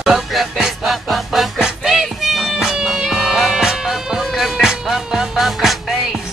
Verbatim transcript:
Poker face, pop up, poker face. Poker face, pop up, poker face.